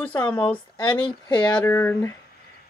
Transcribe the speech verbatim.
Use almost any pattern